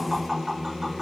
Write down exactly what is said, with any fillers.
(no speech)